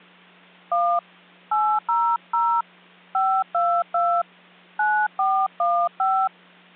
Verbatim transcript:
(no speech)